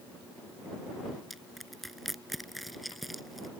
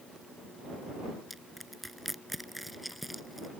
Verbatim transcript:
(no speech)